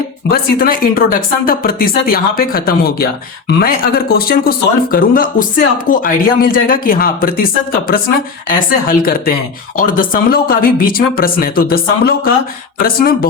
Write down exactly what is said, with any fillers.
बस इतना इंट्रोडक्शन था, प्रतिशत यहाँ पे खत्म हो गया। मैं अगर क्वेश्चन को सॉल्व करूंगा उससे आपको आइडिया मिल जाएगा कि हाँ प्रतिशत का प्रश्न ऐसे हल करते हैं। और दशमलव का भी बीच में प्रश्न है, तो दशमलव का प्रश्न